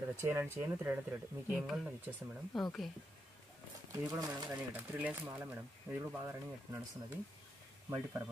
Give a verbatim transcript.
Chain and chain thread and thread మీకు ఏం కావాలో ఇచ్చేస్తాం మేడం. ఓకే ఇది కూడా మేడం రన్నింగ్ త్రీ లైన్స్ మాల మేడం. ఇది కూడా బాగా రన్నింగ్ నడుస్తున్నది మల్టీపర్పస్.